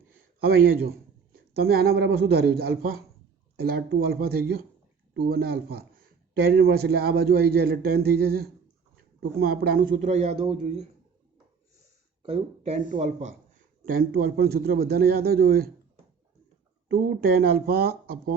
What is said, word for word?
હવે અહીંયા જો તમે આના બરાબર શું ધાર્યું છે આલ્ફા, એટલે આ ટુ આલ્ફા થઈ ગયો, ટુ અને આલ્ફા ટેન ઇન્વર્સ એટલે આ બાજુ આવી જાય એટલે ટેન થઈ જશે. ટૂંકમાં આપણે આનું સૂત્ર યાદ હોવું જોઈએ, કયું? Ten to alpha. Ten two આલ્ફાનું સૂત્ર બધાને યાદ જ હોય, ટુ ટેન આલ્ફા અપોન